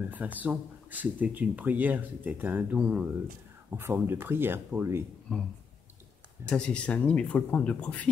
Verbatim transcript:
façon, c'était une prière, c'était un don euh, en forme de prière pour lui. Mmh. Ça c'est Saint-Denis, mais il faut le prendre de profit.